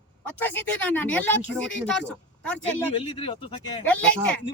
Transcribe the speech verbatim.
ಹತ್ತು ಸಿದ್ದಿ ನಾನು ಎಲ್ಲ ಹತ್ತು ಸಿದ್ದಿ ತೋರಿಸು ತೋರಿಸಿ ಎಲ್ಲಿದ್ರಿ ಹತ್ತು ಸಕ್ಕೆ ಎಲ್ಲೈತೆ